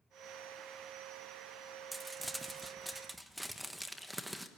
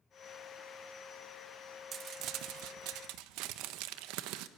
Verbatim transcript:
(no speech)